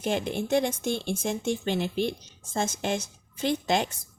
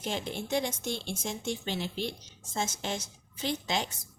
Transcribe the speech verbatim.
get the interesting incentive benefit such as free tax,